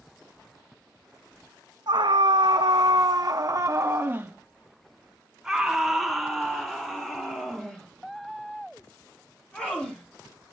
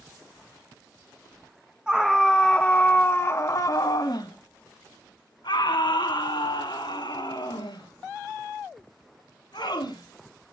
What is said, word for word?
(no speech)